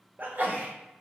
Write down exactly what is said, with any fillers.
(no speech)